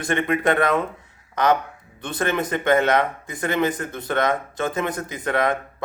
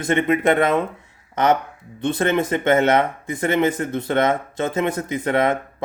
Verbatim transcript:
से रिपीट कर रहा हूँ, आप दूसरे में से पहला, तीसरे में से दूसरा, चौथे में से तीसरा,